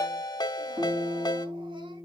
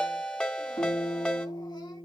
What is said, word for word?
(no speech)